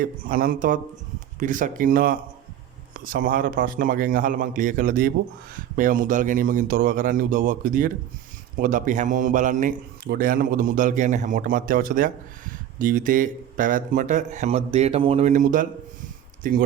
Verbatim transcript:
අනන්තවත් පිරිසක් ඉන්නවා සමහර ප්‍රශ්න මගෙන් අහලා මම ක්ලියර් කරලා දීපු මේවා මුදල් ගැනීමකින් තොරව කරන්නේ උදව්වක් විදියට. මොකද අපි හැමෝම බලන්නේ ගොඩ යන්න. මොකද මුදල් කියන්නේ හැමෝටම අත්‍යවශ්‍ය දෙයක්. ජීවිතේ පැවැත්මට හැම දෙයකටම ඕන වෙන්නේ මුදල්. ඉතින්